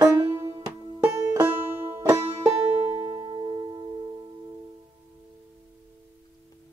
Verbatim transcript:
(no speech)